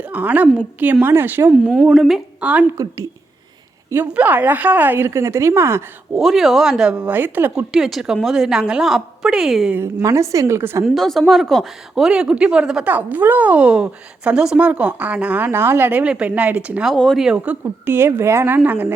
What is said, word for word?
ஆனால் முக்கியமான விஷயம் மூணுமே ஆண்குட்டி. எவ்வளோ அழகாக இருக்குங்க தெரியுமா? ஓரியோ அந்த வயிற்றில் குட்டி வச்சுருக்கும் போது நாங்கள்லாம் அப்படி மனசு எங்களுக்கு சந்தோஷமாக இருக்கும். ஓரியோ குட்டி போகிறத பார்த்தா அவ்வளோ சந்தோஷமாக இருக்கும். ஆனால் நாளடைவில் இப்போ என்ன ஆயிடுச்சுன்னா ஓரியோவுக்கு குட்டியே வேணான்னு நாங்கள்